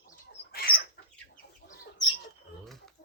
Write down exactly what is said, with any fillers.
(no speech)